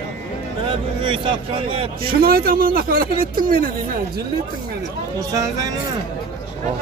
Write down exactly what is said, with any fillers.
Bu göğüs akşamda yaptın. Şunu aytamanda harap ettin beni değil mi? Cilli ettin beni. Kursanız aynı mı?